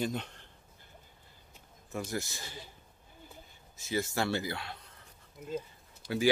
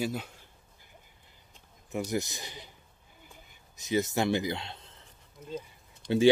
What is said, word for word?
Entonces, sí está medio... Buen día. Buen día.